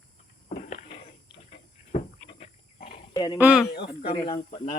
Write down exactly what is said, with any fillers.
Yan mm. off cam lang po na